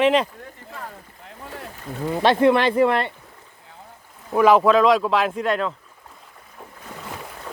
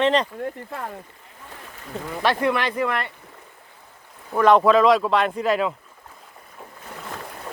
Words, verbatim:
เนี่ยไปซื้อไหมซื้อไหมโอ้เราคนละร้อยกว่าบาทซื้อได้เนาะ